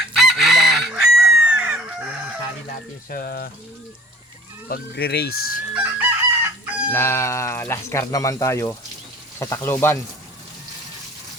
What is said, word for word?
Ang una, unang sali natin sa pagre-race na last card naman tayo sa Tacloban.